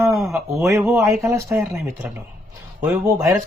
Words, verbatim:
वैभव ऐकायलाच तयार नाही मित्रांनो. वैभव बाहेरच